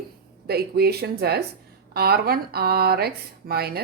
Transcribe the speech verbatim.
the equations as R one R X minus